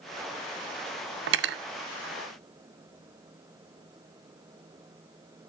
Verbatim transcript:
(no speech)